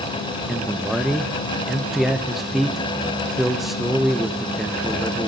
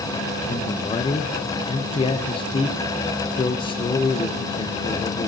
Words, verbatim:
and the body, empty at his feet, filled slowly with the gentle river